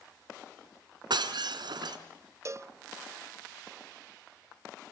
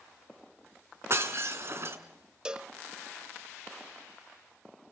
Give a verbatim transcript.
(no speech)